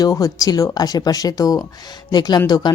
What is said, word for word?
হচ্ছিল আশেপাশে, তো দেখলাম দোকান